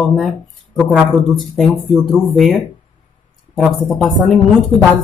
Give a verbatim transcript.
né? Procurar produtos que tenham filtro U V, para você estar tá passando, e muito cuidado